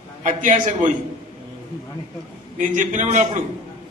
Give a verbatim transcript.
అత్యాశకు పోయి నేను చెప్పినప్పుడు అప్పుడు